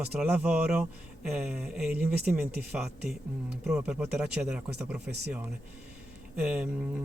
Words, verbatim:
nostro lavoro eh, e gli investimenti fatti mh, proprio per poter accedere a questa professione. Ehm,